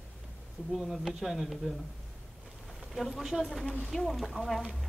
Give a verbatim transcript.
Це була надзвичайна людина. Я розлучилася з ним тілом, але